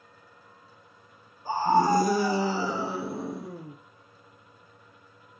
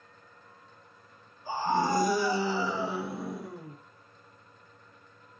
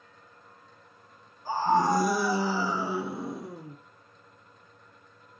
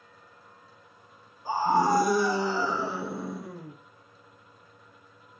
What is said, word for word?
(no speech)